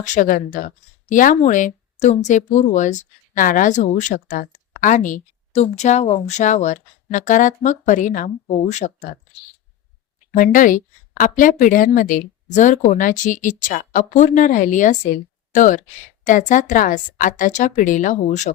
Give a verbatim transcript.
अक्षगंध। यामुळे तुमचे पूर्वज नाराज होऊ शकतात आणि तुमच्या वंशावर नकारात्मक परिणाम होऊ शकतात। मंडळी, आपल्या पिढ्यांमध्ये जर कोणाची इच्छा अपूर्ण राहिली असेल तर त्याचा त्रास आताच्या पिढीला होऊ शकतो।